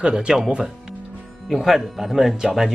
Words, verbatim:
克的酵母粉，用筷子把它们搅拌均匀。